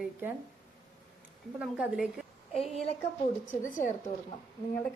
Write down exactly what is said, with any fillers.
കഴിക്കാൻ. അപ്പോൾ നമുക്ക് അതിലേക്ക് ഏലക്ക പൊടിച്ചത് ചേർത്ത് കൊടുക്കണം. നിങ്ങളുടെ